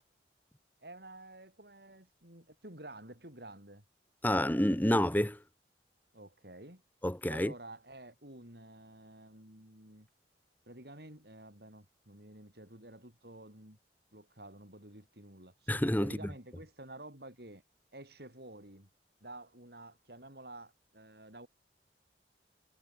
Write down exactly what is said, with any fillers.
È una... è come... è più grande, è più grande. Ah, n- nave. Ok. Ok. Allora è un... ehm, praticamente... eh, vabbè no, non mi viene... cioè, tut- era tutto mh, bloccato, non potevo dirti nulla. Non ti Praticamente preoccupare. questa è una roba che esce fuori da una, chiamiamola, eh, da